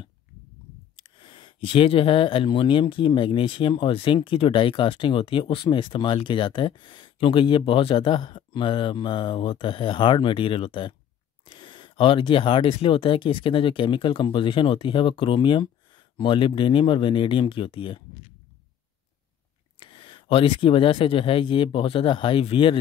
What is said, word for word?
ये जो है एल्युमिनियम की, मैग्नीशियम और जिंक की जो डाई कास्टिंग होती है उसमें इस्तेमाल किया जाता है, क्योंकि ये बहुत ज़्यादा होता है, हार्ड मटेरियल होता है। और ये हार्ड इसलिए होता है कि इसके अंदर जो केमिकल कंपोजिशन होती है वो क्रोमियम, मोलिब्डेनम और वेनेडियम की होती है, और इसकी वजह से जो है ये बहुत ज़्यादा हाई वियर